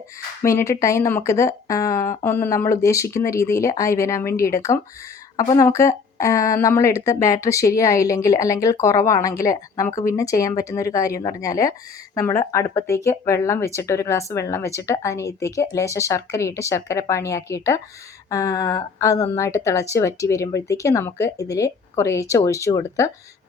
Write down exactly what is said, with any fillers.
Minute time നമുക്കിത് ഒന്ന് നമ്മൾ ഉദ്ദേശിക്കുന്ന രീതിയിൽ ആയി വരാൻ വേണ്ടി എടുക്കും. അപ്പോൾ നമുക്ക് നമ്മളെടുത്ത ബാറ്ററി ശരിയായില്ലെങ്കിൽ അല്ലെങ്കിൽ കുറവാണെങ്കിൽ നമുക്ക് പിന്നെ ചെയ്യാൻ പറ്റുന്ന ഒരു കാര്യം എന്ന് പറഞ്ഞാൽ നമ്മൾ അടുപ്പത്തേക്ക് വെള്ളം വെച്ചിട്ട് ഒരു ഗ്ലാസ് വെള്ളം വെച്ചിട്ട് അതിനകത്തേക്ക് ലേശം ശർക്കര ഇട്ട് ശർക്കര പാനിയാക്കിയിട്ട് അത് നന്നായിട്ട് തിളച്ച് വറ്റി വരുമ്പോഴത്തേക്ക് നമുക്ക് ഇതിൽ കുറേശ്ശെ ഒഴിച്ചു കൊടുത്ത്